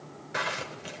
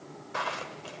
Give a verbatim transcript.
(no speech)